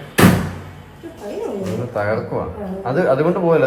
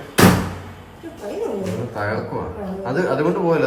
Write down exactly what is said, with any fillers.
തകർക്കുവാ അത് അതുകൊണ്ട് പോയല്ലോ.